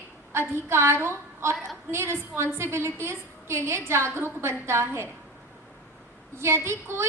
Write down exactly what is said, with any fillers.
अधिकारों और अपनी रिस्पॉन्सिबिलिटीज के लिए जागरूक बनता है। यदि कोई